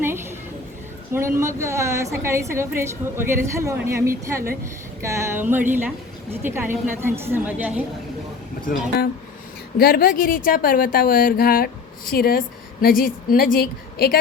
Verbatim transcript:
नाही म्हणून मग सकाळी सगळं फ्रेश वगैरे झालो आणि आम्ही इथे आलो आहे का मढीला, जिथे कानिफनाथांची समाधी आहे. गर्भगिरीच्या पर्वतावर घाट शिरस नजीक नजीक एका